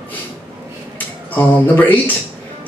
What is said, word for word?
Um, number eight,